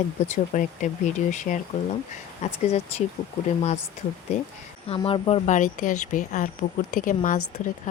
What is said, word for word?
এক বছর পর একটা ভিডিও শেয়ার করলাম। আজকে যাচ্ছি পুকুরে মাছ ধরতে। আমার বর বাড়িতে আসবে আর পুকুর থেকে মাছ ধরে